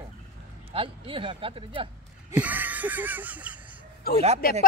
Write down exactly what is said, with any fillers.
Đấy, ý là cá từ đấy chưa? Đẹp